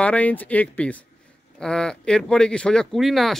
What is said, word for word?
বারো ইঞ্চ এক পিস। এরপরে কি সোজা কুড়ি না